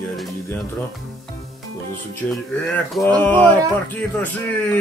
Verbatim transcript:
Lì dentro cosa succede? Ecco, è partito, sì!